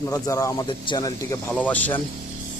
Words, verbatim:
আপনারা যারা আমাদের চ্যানেলটিকে ভালোবাসেন